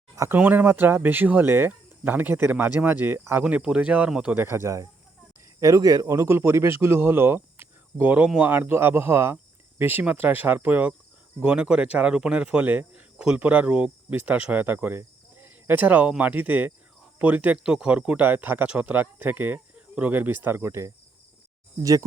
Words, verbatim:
আক্রমণের মাত্রা বেশি হলে ধান ক্ষেতের মাঝে মাঝে আগুনে পুড়ে যাওয়ার মতো দেখা যায়। এ রোগের অনুকূল পরিবেশগুলো হলো গরম ও আর্দ্র আবহাওয়া, বেশি মাত্রায় সার প্রয়োগ, ঘন করে চারা রোপণের ফলে ফুল পড়ার রোগ বিস্তার সহায়তা করে। এছাড়াও মাটিতে পরিত্যক্ত খড়কুটায় থাকা ছত্রাক থেকে রোগের বিস্তার ঘটে। যে